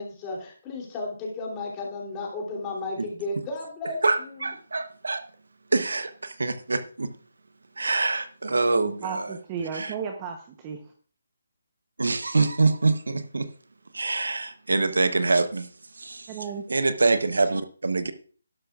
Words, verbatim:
Uh, please tell, take your mic and I'm not open my mic again. God bless you. Oh, Apostle T. Okay, Apostle T. Anything can happen. Anything can happen. Come to get